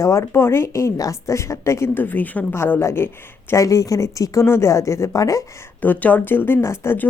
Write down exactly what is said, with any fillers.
দেওয়ার পরে এই নাস্তার স্বাদটা কিন্তু ভীষণ ভালো লাগে। চাইলে এখানে চিকেনও দেওয়া যেতে পারে। তো চটজলদি নাস্তার জন্য